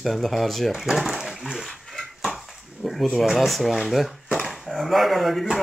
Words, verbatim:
Bir tane de harcı yapıyor. Bu, bu duvarlar sıvandı.